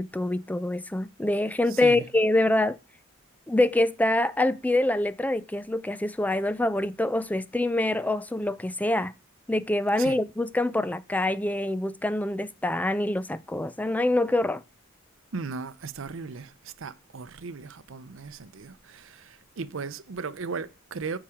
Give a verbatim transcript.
YouTube y todo eso, de gente Sí, que de verdad, de que está al pie de la letra de qué es lo que hace su idol favorito o su streamer o su lo que sea, de que van y sí. los buscan por la calle y buscan dónde están y los acosan. Ay, no, qué horror. No, está horrible. Está horrible Japón en ese sentido. Y pues, pero igual creo